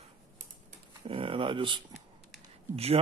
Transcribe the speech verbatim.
And I just gently